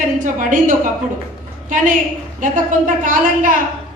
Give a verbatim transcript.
పరిష్కరించబడింది ఒకప్పుడు. కానీ గత కొంతకాలంగా